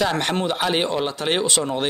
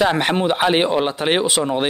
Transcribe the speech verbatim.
Maxamuud Cali oo la taliyay u soo noqday